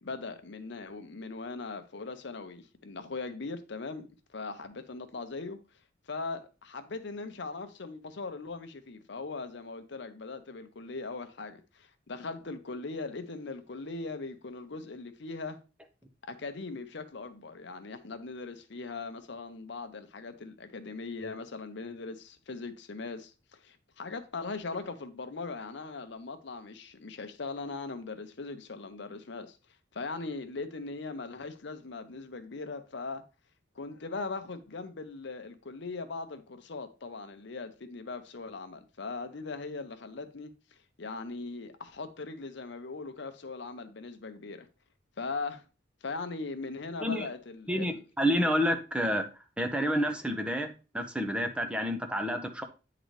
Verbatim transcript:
بدأ من من وانا في اولى ثانوي ان اخويا كبير تمام، فحبيت ان اطلع زيه. فحبيت ان امشي على نفس المسار اللي هو مشي فيه. فهو زي ما قلت لك بدأت بالكلية اول حاجة. دخلت الكلية لقيت ان الكلية بيكون الجزء اللي فيها اكاديمي بشكل اكبر. يعني احنا بندرس فيها مثلا بعض الحاجات الاكاديمية، مثلا بندرس فيزيكس ماس، حاجات مالهاش علاقة في البرمجة. يعني أنا لما أطلع مش مش هشتغل أنا أنا مدرس فيزيكس ولا مدرس ماس. فيعني لقيت إن هي ملهاش لازمة بنسبة كبيرة. فكنت بقى باخد جنب ال- الكلية بعض الكورسات طبعا اللي هي هتفيدني بقى في سوق العمل. فدي ده هي اللي خلتني يعني أحط رجلي زي ما بيقولوا كده في سوق العمل بنسبة كبيرة. ف فيعني من هنا خليني بدأت ال... ال... خليني خليني اقول لك، آه، هي تقريبا نفس البدايه نفس البدايه بتاعتي. يعني انت اتعلقت بشخص